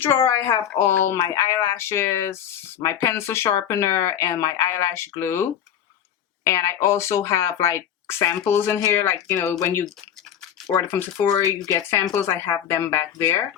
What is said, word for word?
drawer I have all my eyelashes, my pencil sharpener, and my eyelash glue. And I also have like samples in here, like, you know, when you order from Sephora, you get samples. I have them back there.